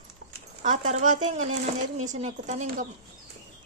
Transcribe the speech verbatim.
ఆ తర్వాత ఇంకా నేను అనేది మిషన్ ఎక్కుతాను. ఇంకా